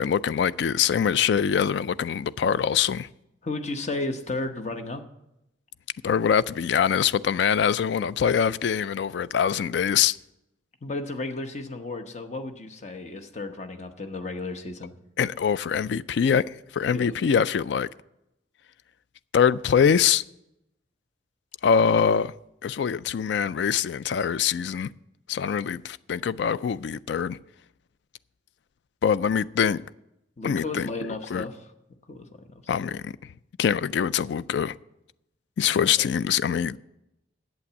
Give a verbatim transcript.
Been looking like it. Same with Shea. He hasn't been looking the part also. Who would you say is third running up? Third would have to be Giannis, but the man hasn't won a playoff game in over a thousand days. But it's a regular season award, so what would you say is third running up in the regular season? And oh, for M V P, I, for Yeah. M V P, I feel like third place. Uh, it's really a two-man race the entire season, so I don't really think about who will be third. But let me think. Let me Luka was think lighting real up quick. stuff. Luka was lighting up I stuff. mean, you can't really give it to Luca. He switched teams. I mean,